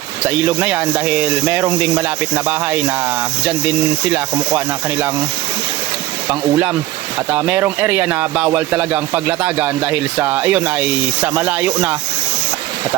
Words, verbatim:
sa ilog na yan dahil merong ding malapit na bahay na dyan din sila kumukuha ng kanilang pang-ulam. At uh, merong area na bawal talagang paglatagan dahil sa iyon ay sa malayo na. At